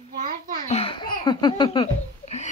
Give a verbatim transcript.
Rõ ràng.